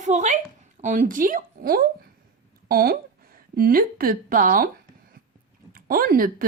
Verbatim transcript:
forêt, on dit on, on ne peut pas, on ne peut